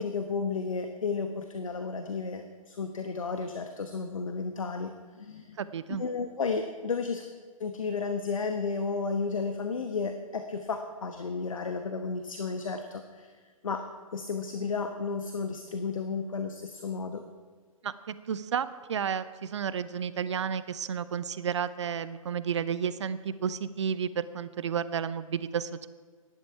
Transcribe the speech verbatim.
politiche pubbliche e le opportunità lavorative sul territorio, certo, sono fondamentali. Capito. Ehm, poi dove ci sono incentivi per aziende o aiuti alle famiglie è più facile migliorare la propria condizione, certo, ma queste possibilità non sono distribuite ovunque allo stesso modo. Ma che tu sappia, ci sono regioni italiane che sono considerate, come dire, degli esempi positivi per quanto riguarda la mobilità socia